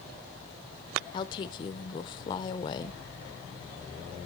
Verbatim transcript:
I'll take you and we'll fly away.